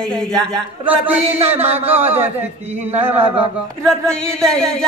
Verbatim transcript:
रती न मगो रती न मगो रती